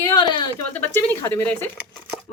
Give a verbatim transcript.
और क्या बोलते हैं, बच्चे भी नहीं खाते मेरे ऐसे।